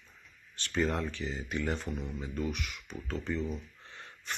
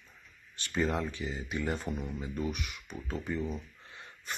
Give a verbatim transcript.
σπιράλ και τηλέφωνο με ντους, που το οποίο